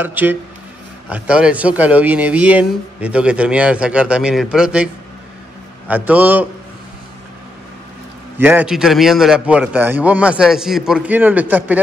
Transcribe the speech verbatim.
Hasta ahora el zócalo viene bien. Le tengo que terminar de sacar también el Protec a todo. Y ahora estoy terminando la puerta. Y vos me vas a decir, ¿por qué no lo estás esperando?